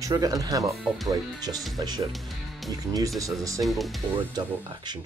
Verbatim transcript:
Trigger and hammer operate just as they should. You can use this as a single or a double action